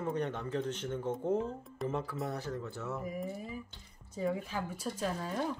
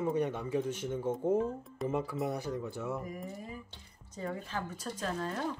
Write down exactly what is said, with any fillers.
그냥 남겨두시는 거고 요만큼만 하시는 거죠. 네. 이제 여기 다 묻혔잖아요.